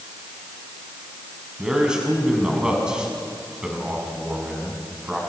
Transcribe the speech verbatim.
"There is food in the hut," said an off-shore man, dropping